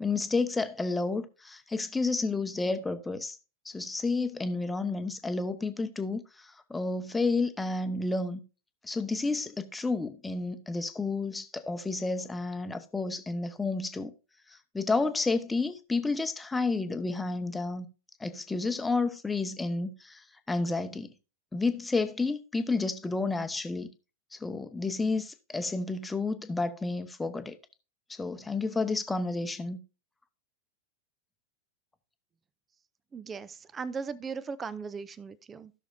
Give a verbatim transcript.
When mistakes are allowed, excuses lose their purpose. So, safe environments allow people to uh, fail and learn. So, this is uh, true in the schools, the offices, and of course in the homes too. Without safety, people just hide behind the excuses or freeze in anxiety. With safety, people just grow naturally. So, this is a simple truth, but may forget it. So, thank you for this conversation. Yes, and there's a beautiful conversation with you.